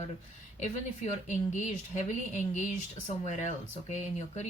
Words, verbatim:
or even if you're engaged, heavily engaged somewhere else, okay, in your career,